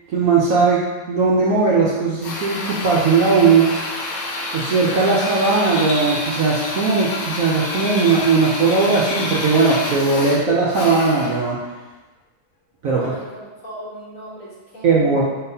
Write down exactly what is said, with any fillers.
que el man sabe dónde mover las cosas que, que pasen en la U, pues cerca de la sabana, bueno, quizás como, quizás como una, una colaboración, porque bueno, se molesta la sabana, ¿no? Pero, qué bueno.